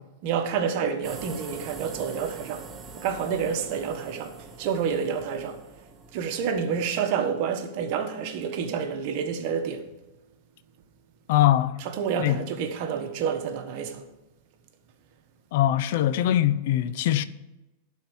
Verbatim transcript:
你要看着下雨，你要定睛一看，你要走到阳台上，刚好那个人死在阳台上，凶手也在阳台上，就是虽然你们是上下楼关系，但阳台是一个可以将你们连接起来的点。啊，他通过阳台就可以看到你，知道你在哪哪一层。啊，是的，这个雨其实